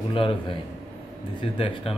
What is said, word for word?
Vein. This is the external